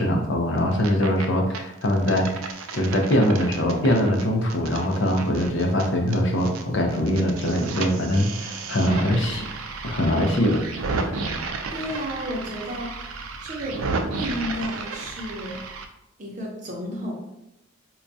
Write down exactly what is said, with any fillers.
两套嘛，然后甚至就是说他们在就是在辩论的时候，辩论的中途，然后特朗普就直接发推特说我改主意了之类的，就反正很儿戏，很儿戏的。对啊，我觉得这应该是一个总统